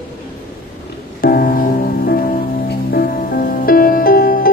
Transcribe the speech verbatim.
(no speech)